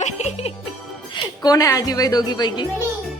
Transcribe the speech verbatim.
कोण आहे आजीबाई दोघी पैकी?